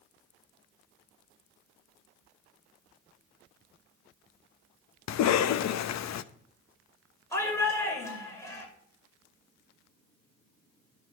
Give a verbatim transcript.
(no speech)